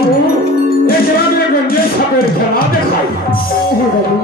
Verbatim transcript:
এসে আমি এখন যে সাপের খেলা দেখাই।